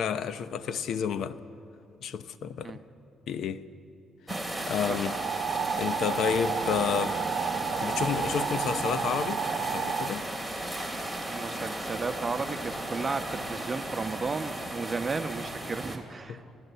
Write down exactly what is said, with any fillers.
اشوف اخر سيزون بقى، اشوف آه، مم. في ايه. أم، انت طيب آه، بتشوف شفت مسلسلات عربي قبل كده؟ مسلسلات عربي كانت كلها على التلفزيون في رمضان وزمان ومش فاكرها.